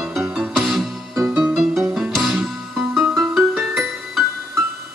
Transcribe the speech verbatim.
(no speech)